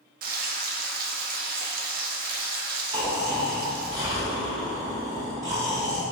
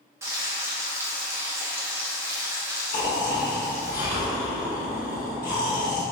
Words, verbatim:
(no speech)